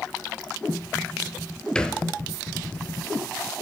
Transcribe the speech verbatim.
(no speech)